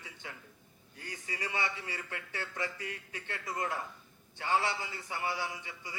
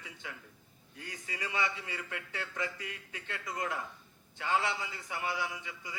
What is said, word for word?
ఈ సినిమాకి మీరు పెట్టే ప్రతి టికెట్ కూడా చాలా మందికి సమాధానం చెప్తుంది.